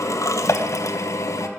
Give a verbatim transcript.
(no speech)